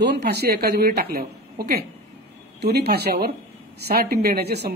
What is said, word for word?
दोन फाशी एकाच वेळी टाकल्यावर ओके दोन्ही फाश्यावर सहा टिंब येण्याचे